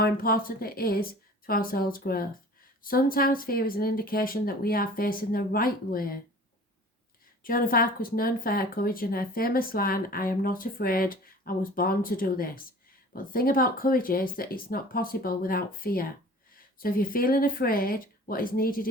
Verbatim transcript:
how important it is to our soul's growth. Sometimes fear is an indication that we are facing the right way. Joan of Arc was known for her courage and her famous line, "I am not afraid, I was born to do this." But the thing about courage is that it's not possible without fear. So if you're feeling afraid, what is needed